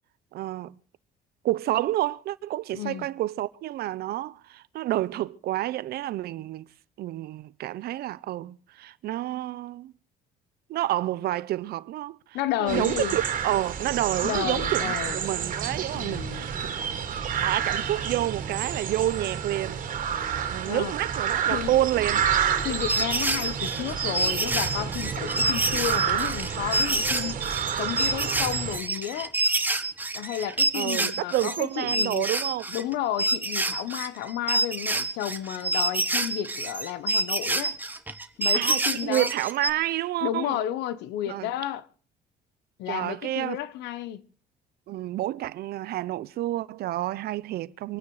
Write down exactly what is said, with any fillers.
Ờ, cuộc sống thôi, nó cũng chỉ xoay quanh Ừm. cuộc sống nhưng mà nó nó đời thực quá dẫn đến là mình mình mình cảm thấy là ừ nó nó ở một vài trường hợp nó Nó nó đời giống cái gì? trường ờ nó đời quá, nó Đời, giống trường hợp của ờ. mình quá, giống là mình thả cảm xúc vô một cái là vô nhạc liền, Đúng nước rồi. mắt là bắt đầu Phim tuôn liền. phim Việt Nam nó hay từ trước rồi, nếu bà coi phim cũ, phim xưa mà bữa nay mình coi, ví dụ phim Sống Dưới Đáy Sông đồ gì á, hay là cái phim gì Ừ, đất mà rừng có cái phương chị Nam gì đồ đúng không? đúng rồi, chị gì Thảo Mai, Thảo Mai về mẹ chồng mà đòi xin việc ở làm ở Hà Nội á, mấy À, cái chị phim Nguyệt đó. Thảo Mai đúng Đúng không? rồi, đúng rồi, chị Nguyệt À, đó. Làm mấy trời cái cái phim rất hay. ừ, bối cảnh Hà Nội xưa trời ơi hay thiệt, công